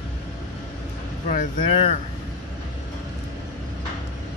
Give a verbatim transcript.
Right there.